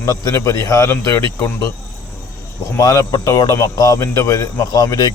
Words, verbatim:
ത്തിന് പരിഹാരം തേടിക്കൊണ്ട് ബഹുമാനപ്പെട്ടവരുടെ മക്കാമിൻ്റെ മക്കാമിലേക്ക്